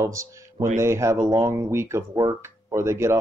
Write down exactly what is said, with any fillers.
when they have a long week of work or they get off